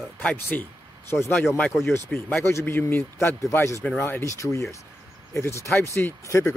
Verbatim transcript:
Type C. So it's not your micro U S B. Micro U S B means that device has been around at least two years. If it's a Type C, typically